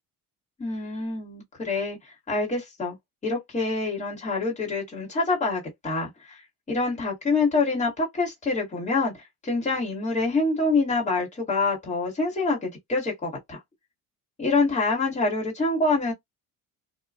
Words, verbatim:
음, 그래. 알겠어. 이렇게 이런 자료들을 좀 찾아봐야겠다. 이런 다큐멘터리나 팟캐스트를 보면 등장인물의 행동이나 말투가 더 생생하게 느껴질 것 같아. 이런 다양한 자료를 참고하면